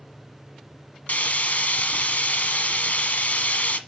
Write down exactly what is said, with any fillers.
(no speech)